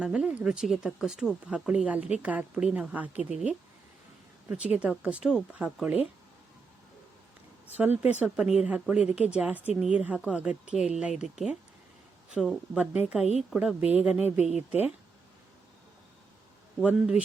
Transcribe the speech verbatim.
ಆಮೇಲೆ ರುಚಿಗೆ ತಕ್ಕಷ್ಟು ಉಪ್ಪು ಹಾಕೊಳ್ಳಿ. ಈಗ ಆಲ್ರೆಡಿ ಖಾರದ ಪುಡಿ ನಾವು ಹಾಕಿದ್ದೀವಿ. ರುಚಿಗೆ ತಕ್ಕಷ್ಟು ಉಪ್ಪು ಹಾಕೊಳ್ಳಿ. ಸ್ವಲ್ಪ ಸ್ವಲ್ಪ ನೀರು ಹಾಕೊಳ್ಳಿ. ಇದಕ್ಕೆ ಜಾಸ್ತಿ ನೀರು ಹಾಕೋ ಅಗತ್ಯ ಇಲ್ಲ ಇದಕ್ಕೆ. ಸೊ ಬದನೆಕಾಯಿ ಕೂಡ ಬೇಗನೆ ಬೇಯುತ್ತೆ. ಒಂದು